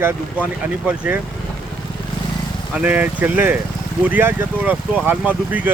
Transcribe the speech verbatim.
ત્યાં ડૂબવાની આની પર છે અને છેલ્લે બોરિયા જતો રસ્તો હાલમાં ડૂબી ગયો.